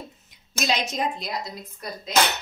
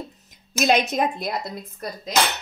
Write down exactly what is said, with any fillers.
इलायची घातली, आता मिक्स करते.